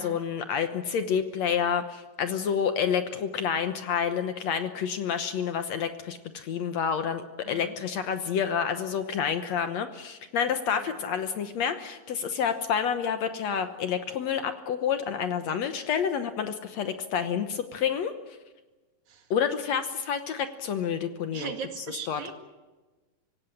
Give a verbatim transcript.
so 'n alten C D-Player, also so Elektrokleinteile, 'ne kleine Küchenmaschine, was elektrisch betrieben war oder 'n elektrischer Rasierer, also so Kleinkram, ne? Nein, das darf jetzt alles nicht mehr. Das ist ja zweimal im Jahr wird ja Elektromüll abgeholt an einer Sammelstelle, dann hat man das gefälligst dahin zu bringen. Oder du fährst es halt direkt zur Ja, Mülldeponie und jetzt gibst es dort verstehe